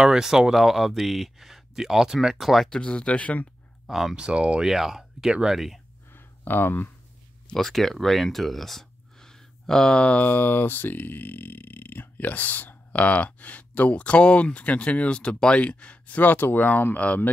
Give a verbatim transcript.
already sold out of the the Ultimate Collector's Edition. Um, so yeah, get ready. Um, let's get right into this. Uh, let's see. Yes. Uh, the cold continues to bite throughout the realm. Uh,